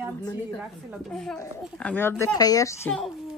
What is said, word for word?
আমি অর্ধেক খাই আসছি।